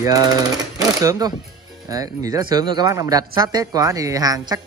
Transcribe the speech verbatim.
Thì, uh, rất là sớm thôi. Đấy, nghỉ rất là sớm thôi các bác nào mà đặt sát Tết quá thì hàng chắc